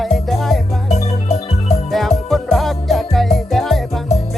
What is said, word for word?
แต่ไอ้พังแถมคนรักอยากไกลแต่ไอ้พัง